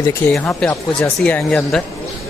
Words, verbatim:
देखिए यहाँ पे आपको जैसे ही आएंगे अंदर